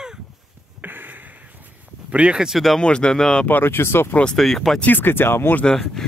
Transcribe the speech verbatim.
Приехать сюда можно на пару часов, просто их потискать, а можно